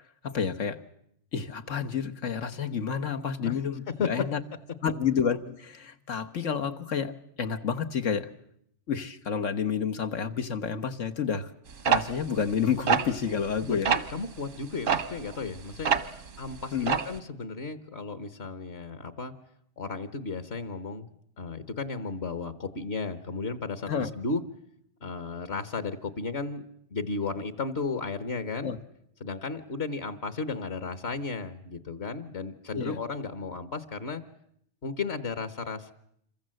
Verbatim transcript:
Apa ya, kayak, "Ih, apa anjir, kayak rasanya gimana pas diminum? Nggak enak, gitu kan. Tapi kalau aku kayak enak banget sih, kayak, wih kalau nggak diminum sampai habis, sampai ampasnya itu udah rasanya bukan minum kopi sih kalau aku ya. Wih, kamu kuat juga ya, maksudnya nggak tahu ya, maksudnya ampas itu Mhm. kan sebenarnya kalau misalnya, apa, orang itu biasanya ngomong, eee, itu kan yang membawa kopinya, kemudian pada saat Heeh. diseduh, eee, rasa dari kopinya kan jadi warna hitam tuh airnya kan, Heeh. sedangkan udah nih ampasnya udah nggak ada rasanya gitu kan, dan cenderung Iya. orang nggak mau ampas karena mungkin ada rasa-ras